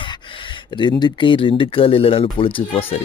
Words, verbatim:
ரெண்டு கை ரெண்டு கால் இல்லைனாலும் பொழிச்சுப்பா சரி.